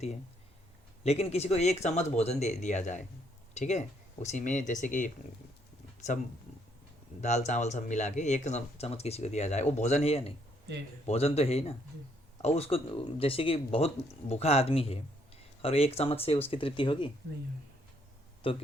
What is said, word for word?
सकती है। लेकिन किसी को एक चम्मच भोजन दे दिया जाए, ठीक है, उसी में जैसे कि सब दाल चावल सब मिला के एक चम्मच किसी को दिया जाए, वो भोजन है या नहीं? भोजन तो है ही ना। और उसको जैसे कि बहुत भूखा आदमी है और एक चम्मच से उसकी तृप्ति होगी? नहीं। तो